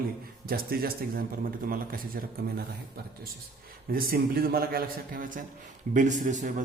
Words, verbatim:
जास्तीत जास्त एक्झाम्पलमध्ये तुम्हाला कशाची रक्कम येणार आहे, परचेसेस. म्हणजे सिम्पली तुम्हाला काय लक्षात ठेवायचं आहे, बिल्स रेशो